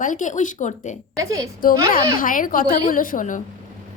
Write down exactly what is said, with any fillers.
গোপালকে উইশ করতে। তোমরা ভাইয়ের কথাগুলো শোনো।